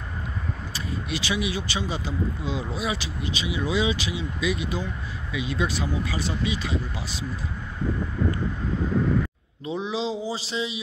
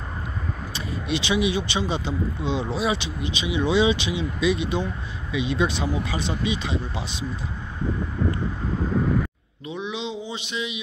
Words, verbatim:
이청이 육청 같은 어, 로얄청, 이청이 로얄청인 백이동 이백삼 호 팔십사 비 타입을 봤습니다. 놀러 오세요.